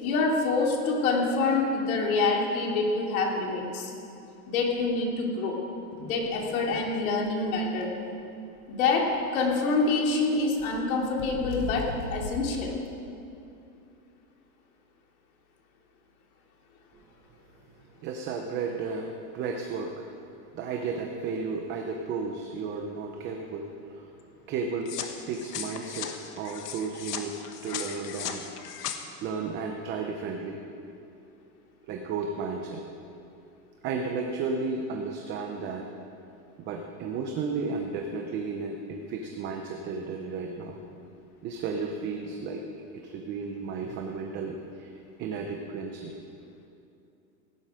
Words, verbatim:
You are forced to confront the reality that you have limits, that you need to grow, that effort and learning matter. That confrontation is uncomfortable but essential. Yes, I've read uh, Dweck's work. The idea that failure either proves you are not capable, capable fixed mindset, or proves you need to learn and learn and try differently, like growth mindset. I intellectually understand that, but emotionally, I'm definitely in a in fixed mindset territory right now. This failure feels like it revealed my fundamental inadequacy.